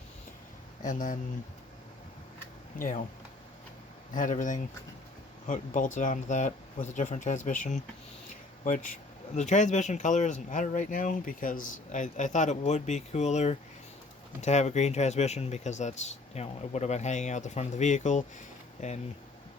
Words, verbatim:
and then, you know, had everything bolted onto that with a different transmission, which the transmission color doesn't matter right now because I, I thought it would be cooler to have a green transmission because that's, you know, it would have been hanging out the front of the vehicle, and